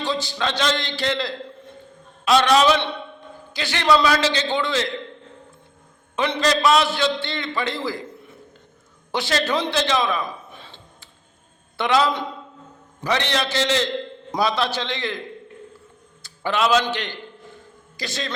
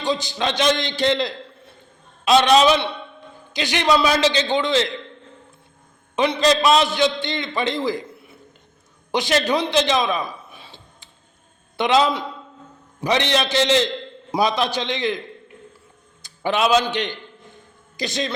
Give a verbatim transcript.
कुछ नाजायज खेले और रावण किसी ब्रह्मांड के गुरुए उनके पास जो तीर पड़ी हुई उसे ढूंढते जाओ राम। तो राम भरी अकेले माता चली गई रावण के किसी